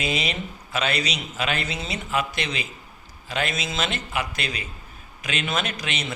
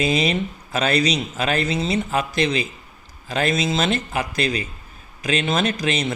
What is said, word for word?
train arriving, arriving মিন आते हुए, arriving माने आते हुए, ट्रेन माने ट्रेन